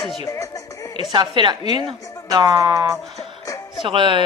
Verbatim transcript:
précision. Et ça fait la une dans, sur euh,